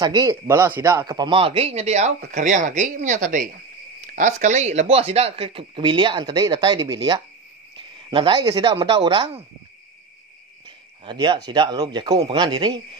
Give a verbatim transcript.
sagi bala sida ke pamagi nya dia au ke keriang lagi nya tadi. Ah sekali lebuah sida ke kebiliaan tadi datai di bilia. Nah dai ke sida meda orang. Ah dia sida lu jaku pengan diri.